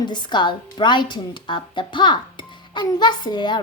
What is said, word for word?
The skull brightened up the path, and Vasily